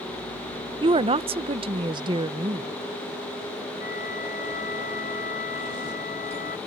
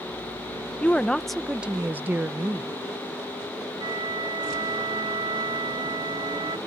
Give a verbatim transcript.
You are not so good to me as dear me.